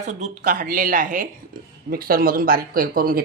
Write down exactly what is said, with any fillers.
दूध काढलेलं आहे, मिक्सरमधून बारीक करून घेतलं.